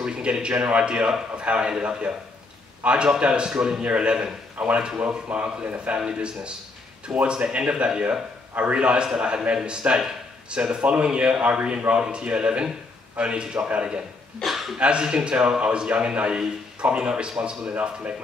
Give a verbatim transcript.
so we can get a general idea of how I ended up here. I dropped out of school in year eleven. I wanted to work with my uncle in a family business. Towards the end of that year, I realised that I had made a mistake. So the following year, I re-enrolled into year eleven, only to drop out again. As you can tell, I was young and naive, probably not responsible enough to make